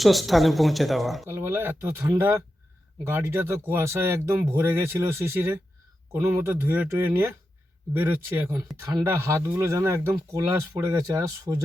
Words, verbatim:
স্থানে পৌঁছে দেওয়া। সকালবেলা এত ঠান্ডা, গাড়িটা তো কুয়াশায় একদম ভরে গেছিলো শিশিরে, কোনো মতো ধুয়ে টুয়ে নিয়ে বেরোচ্ছি এখন। ঠান্ডা হাতগুলো যেন একদম কোলাস পড়ে গেছে, আর সোজা